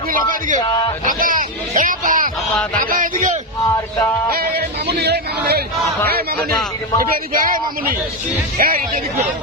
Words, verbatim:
Bapak ini, apa? Eh apa? Apa ini? Eh Mamuni, eh Mamuni, eh Mamuni, udah di eh Mamuni, eh itu